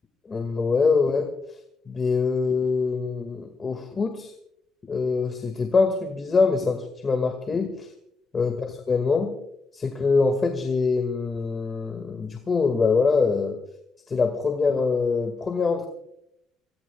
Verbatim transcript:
Hum, ouais, ouais, ouais. Mais euh, au foot, euh, c'était pas un truc bizarre, mais c'est un truc qui m'a marqué euh, personnellement. C'est que en fait j'ai hum, du coup bah voilà, euh, c'était la première euh, première entrée.